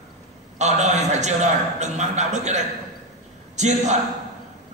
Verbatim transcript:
Ở đời phải chịu đời, đừng mang đạo đức ở đây. Chiến thuật